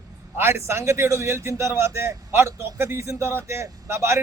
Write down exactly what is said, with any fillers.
ఆడి సంగతి ఏడో తేల్చిన తర్వాతే ఆడు తొక్క తీసిన తర్వాతే నా భార్య